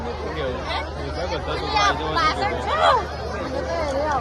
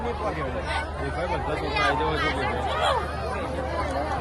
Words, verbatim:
બધા છોકરા